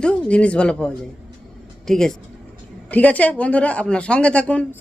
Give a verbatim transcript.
কিন্তু জিনিস ভালো পাওয়া যায়। ঠিক আছে ঠিক আছে বন্ধুরা, আপনার সঙ্গে থাকুন।